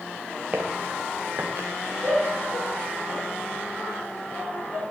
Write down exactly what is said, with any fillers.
(no speech)